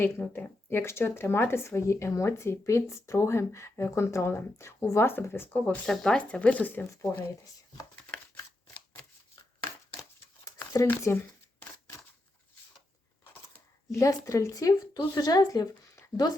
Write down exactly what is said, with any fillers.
зникнути, якщо тримати свої емоції під строгим контролем. У вас обов'язково все вдасться, ви з усім впораєтесь. Стрільці. Для стрільців туз жезлів досить